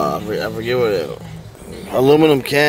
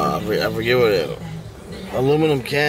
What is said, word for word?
I forget what it is. Aluminum can.